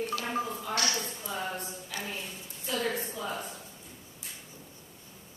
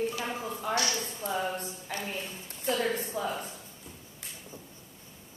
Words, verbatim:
the chemicals are disclosed, I mean, so they're disclosed.